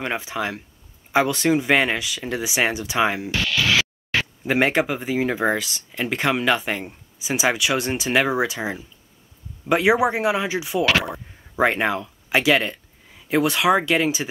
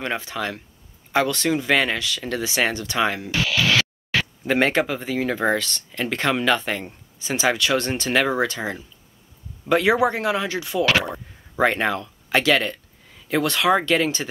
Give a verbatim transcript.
enough time. I will soon vanish into the sands of time, the makeup of the universe, and become nothing, since I've chosen to never return. But you're working on one hundred four right now. I get it. It was hard getting to this